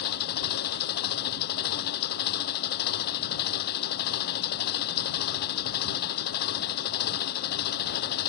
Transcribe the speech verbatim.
(no speech)